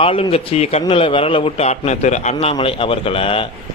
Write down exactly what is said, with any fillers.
ஆளுங்கட்சி கண்ணில் விரலை விட்டு ஆட்டின திரு அண்ணாமலை அவர்களை